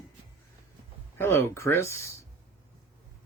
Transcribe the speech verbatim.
Hello, Chris.